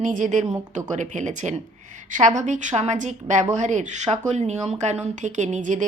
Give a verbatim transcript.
নিজেদের মুক্ত করে ফেলেছেন। স্বাভাবিক সামাজিক ব্যবহারের সকল নিয়মকানুন থেকে নিজেদের